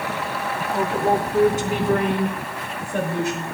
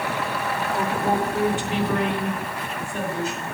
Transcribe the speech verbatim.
Hope it won't prove to be brain solution.